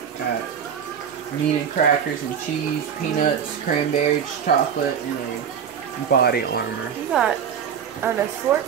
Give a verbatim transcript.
Got meat and crackers and cheese, peanuts, cranberries, chocolate, and a body armor. You got an assortment